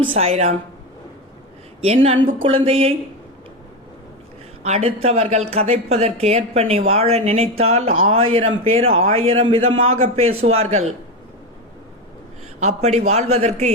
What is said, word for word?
சாய்ராம். என் அன்பு குழந்தையை, அடுத்தவர்கள் கதைப்பதற்கு ஏற்ப நீ வாழ நினைத்தால் ஆயிரம் பேர் ஆயிரம் விதமாக பேசுவார்கள். அப்படி வாழ்வதற்கு